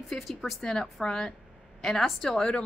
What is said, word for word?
fifty percent up front, and I still owed them